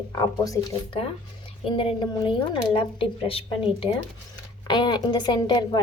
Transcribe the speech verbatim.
ஆப்போசிட்டில் இருக்க இந்த ரெண்டு மூலையும் நல்லா இப்படி ப்ரெஷ் பண்ணிவிட்டு இந்த சென்டர்